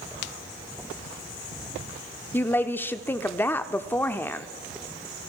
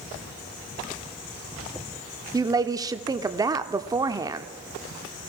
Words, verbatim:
You ladies should think of that beforehand.